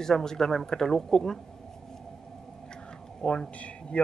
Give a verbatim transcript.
Dann muss ich gleich mal im Katalog gucken. Und hier